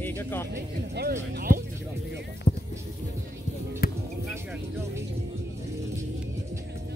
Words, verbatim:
Here you go, Carthy. Oh, pick it up, pick it up.